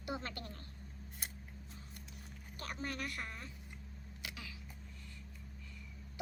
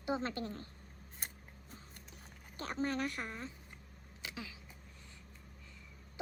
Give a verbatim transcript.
ตัวมันเป็นยังไงแกะออกมานะคะ